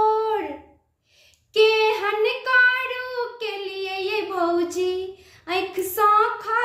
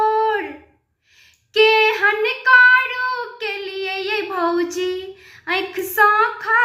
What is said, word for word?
केहन कारो के लिए ये भौजी आँख सँ